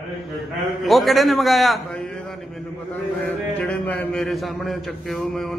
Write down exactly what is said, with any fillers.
ਉਹ ਕਿਹੜੇ ਨੇ ਮੰਗਾਇਆ? ਭਾਈ ਇਹਦਾ ਨਹੀਂ ਮੈਨੂੰ ਪਤਾ, ਮੈਂ ਜਿਹੜੇ ਮੈਂ ਮੇਰੇ ਸਾਹਮਣੇ ਚੱਕੇ ਉਹ ਮੈਂ